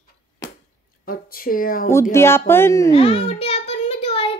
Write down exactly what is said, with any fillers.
अच्छे उद्यापन। उद्यापन में जो